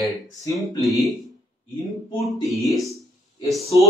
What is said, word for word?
Simply, input is a source